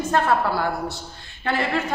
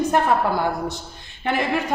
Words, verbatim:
Bizde kaplama yazmış. Yani öbür